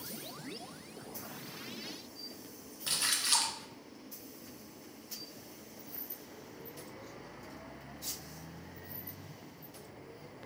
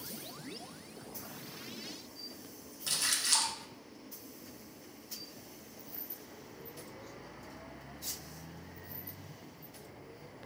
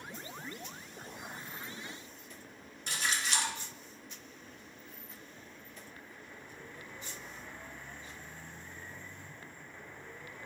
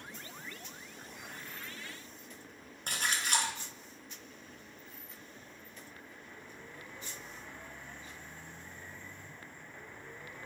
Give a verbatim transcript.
(no speech)